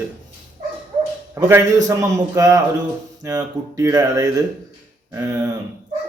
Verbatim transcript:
അപ്പോൾ കഴിഞ്ഞ ദിവസം മമ്മൂക്ക ഒരു കുട്ടിയുടെ, അതായത്